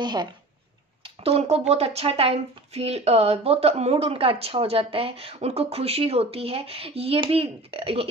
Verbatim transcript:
हैं तो उनको बहुत अच्छा टाइम फील बहुत मूड उनका अच्छा हो जाता है, उनको खुशी होती है। ये भी